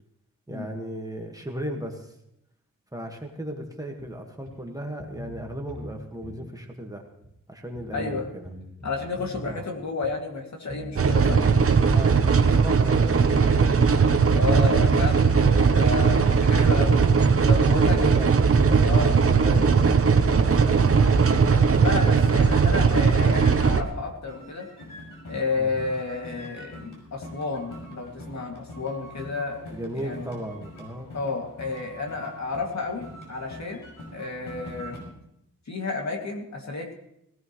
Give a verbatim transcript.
يعني شبرين بس. فعشان كده بتلاقي في الأطفال كلها يعني أغلبهم بيبقى في- موجودين في الشاطئ ده عشان يتأمنوا ايوه، كده. علشان يخشوا براحتهم جوه يعني وما يحصلش اي مشكله. اه بالظبط كده. اه يعني فعلا آه، فكره حلوه قوي، جربوها كده. اه لا بس اللي انا آه، يعني اعرفها اكتر من كده، آه، اسوان، لو تسمع عن اسوان وكده جميل يعني. طبعا اه. اه آه، انا اعرفها قوي علشان آه، فيها اماكن اثريه